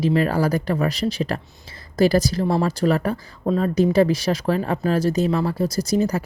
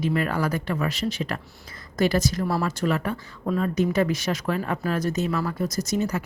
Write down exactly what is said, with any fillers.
ডিমের আলাদা একটা ভার্সন সেটা। তো এটা ছিল মামার চুলাটা। ওনার ডিমটা বিশ্বাস করেন আপনারা যদি এই মামাকে হচ্ছে চিনে থাকেন